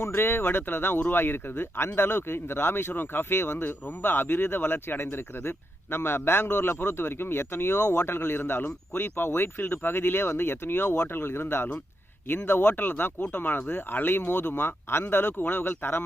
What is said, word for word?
மூன்றே வருடத்தில் தான் உருவாகி இருக்கிறது. அந்த அளவுக்கு இந்த ராமேஸ்வரம் கஃபே வந்து ரொம்ப அபிரித வளர்ச்சி அடைந்திருக்கிறது. நம்ம பெங்களூரில் பொறுத்த வரைக்கும் எத்தனையோ ஹோட்டல்கள் இருந்தாலும், குறிப்பாக ஒயிட்ஃபீல்டு பகுதியிலே வந்து எத்தனையோ ஹோட்டல்கள் இருந்தாலும் இந்த ஹோட்டலில் தான் கூட்டமானது அலைமோதுமா, அந்த அளவுக்கு உணவுகள் தரமாக